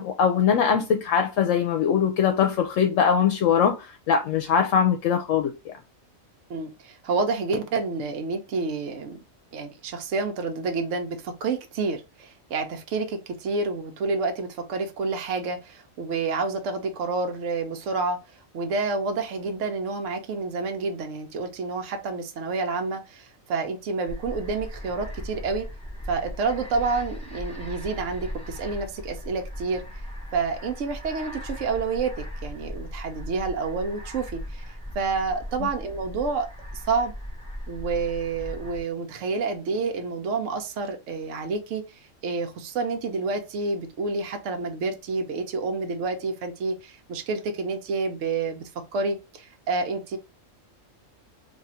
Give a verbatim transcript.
أو إن أنا أمسك عارفة زي ما بيقولوا كده طرف الخيط بقى وأمشي وراه، لأ مش عارفة أعمل كده خالص يعني. إمم، هو واضح جدًا إن أنتِ يعني شخصية مترددة جدًا، بتفكّري كتير، يعني تفكيرِك الكتير وطول الوقت بتفكّري في كل حاجة، وعاوزة تاخدي قرار بسرعة، وده واضح جدًا إن هو معاكِ من زمان جدًا، يعني أنتِ قُلتِ إن هو حتى من الثانوية العامة، فأنتِ أمّا بيكون قدّامِك خيارات كتير أوي، فالتردد طبعًا يعني بيزيد عندِك وبتسألي نفسِك أسئلة كتير، فأنتِ محتاجة إن أنتِ تشوفي أولوياتِك يعني وتحدديها الأول وتشوفي. فطبعًا الموضوع صعب و ومتخيّلة قد إيه الموضوع مأثّر آآ عليكِ، آآ خصوصًا إن أنتِ دلوقتي بتقولي حتى لمّا كبرتِ بقيتِ أُم دلوقتي، فأنتِ مشكلتِك إن أنتِ ب بتفكّري آآ أنتِ